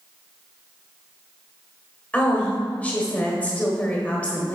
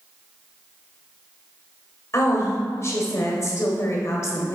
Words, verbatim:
"Ah," she said, still very absently.